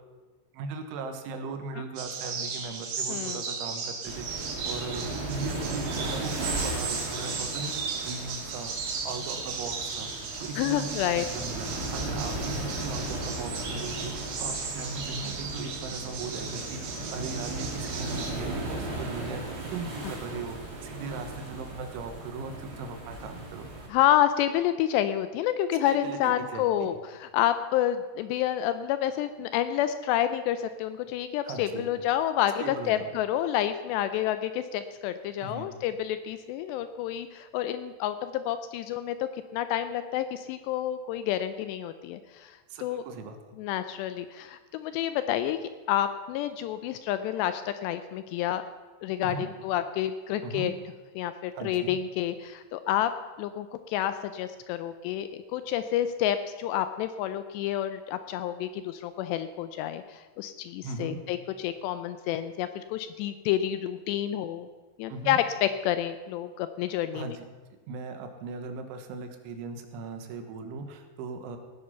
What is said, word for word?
Middle class या lower middle class family के member थे, वो हुँ। छोटा-सा काम करते थे और ये तो उनकी बेचारों की पढ़ाई मतलब ऐसा होता नहीं ड्रीम था, आउट ऑफ द बॉक्स था, तो इसीलिए उनको ये राइट। मौका मिला। अगर आप भी ऐसे आउट ऑफ द बॉक्स करोगे, तो आप कहीं कहीं न कहीं तो एक बार ऐसा हो जाएगा कि अरे यार ये किसी ने नहीं किया, इम्पॉसिबल हो जाए, तुम क्यों कर रहे हो? सीधे रास्ते चलो, अपना जॉब करो और चुपचाप अपना काम करो। हाँ, स्टेबिलिटी चाहिए होती है ना, क्योंकि हर स्टेबिलिटी इंसान को एग्ज़ैक्टली। आप बे अ, मतलब ऐसे एंडलेस ट्राई नहीं कर सकते। उनको चाहिए कि आप हाँ जी, स्टेबल हो जाओ, अब आगे का स्टेबल हो स्टेप जाओ। करो, लाइफ में आगे-आगे के स्टेप्स करते हुँ, जाओ हुँ। स्टेबिलिटी से। और कोई और in out of the box चीज़ों में तो कितना टाइम लगता है, किसी को कोई गारंटी नहीं होती है। स तो बिल्कुल सही बात। नेचुरली, तो मुझे ये बताइए कि आपने जो भी स्ट्रगल आज तक लाइफ में किया हुँ, हुँ। रिगार्डिंग टू आपके हुँ, क्रिकेट हुँ। या फिर हाँ जी। ट्रेडिंग के, तो आप लोगों को क्या सजेस्ट करोगे? कुछ ऐसे स्टेप्स जो आपने फॉलो किए और आप चाहोगे कि दूसरों को हेल्प हो जाए उस चीज हुँ, से, हुँ। लाइक कुछ एक कॉमन सेंस या फिर कुछ डेली रूटीन हो, या हुँ, क्या हुँ। एक्सपेक्ट करें लोग अपने जर्नी हाँ में? जी, जी। मैं अपने अगर मैं पर्सनल एक्सपीरियंस अ, से बोलूँ तो अ